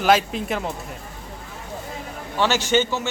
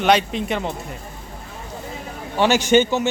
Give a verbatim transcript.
light পিঙ্কের মধ্যে অনেক সেই কম্বিনেশন